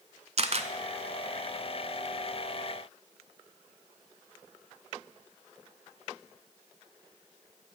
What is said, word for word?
(no speech)